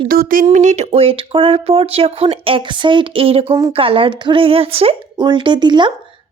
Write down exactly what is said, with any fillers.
দু তিন minute wait করার পর যখন এক সাইড এইরকম কালার ধরে গেছে উল্টে দিলাম।